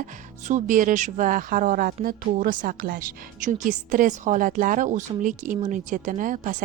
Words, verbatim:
suv berish va haroratni to'g'ri saqlash. Chunki stress holatlari o'simlik immunitetini pasaytiradi.